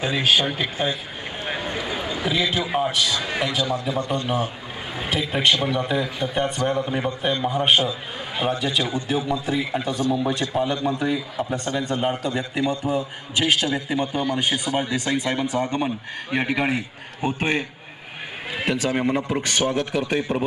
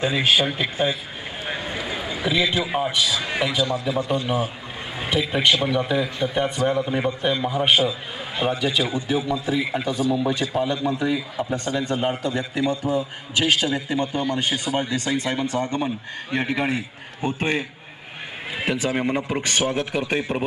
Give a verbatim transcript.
Television टिकतायत. Creative arts यांच्या माध्यमातून थेट प्रक्षेपण जाते. तर त्याच वेळेला तुम्ही बघताय महाराष्ट्र राज्याचे उद्योग मंत्री आणि तसं मुंबईचे पालकमंत्री आपल्या सगळ्यांचं लाडकं व्यक्तिमत्व, ज्येष्ठ व्यक्तिमत्व माननीय सुभाष देसाई साहेबांचं आगमन या ठिकाणी होतोय. त्यांचं आम्ही मनपूर्वक स्वागत करतोय.